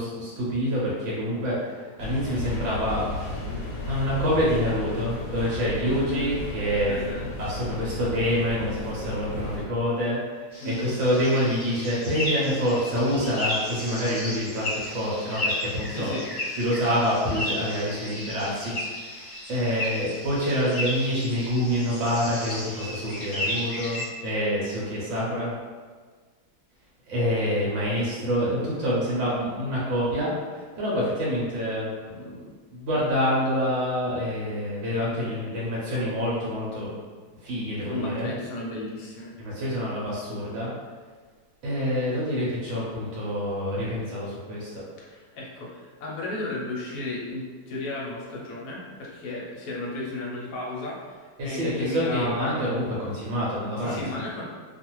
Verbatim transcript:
stupito perché comunque all'inizio mi sembrava una cover di Naruto dove c'è Yuji che ha solo questo game, non si possono nuove code e questo demone gli dice prendi la forza, usala, così magari lui ti fa più forte, no? Perché appunto più lo usava più c'era la riesce di liberarsi. E poi c'erano gli amici Megumi e Nobara che non so Sasuke e Naruto e Suki e Sakura e il maestro, tutto mi sembrava una copia, però poi effettivamente guardandola e vedevo anche le animazioni molto molto fighe, devo dire. Sono bellissime. Le animazioni sono una roba assurda e devo dire che ci ho appunto ripensato su questo. Ecco, a breve dovrebbe uscire in teoria la nuova stagione perché si erano presi un anno di pausa. E sì, perché so che il manga comunque ha continuato. Sì, sì, ma